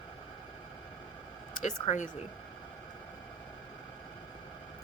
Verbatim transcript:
It's crazy.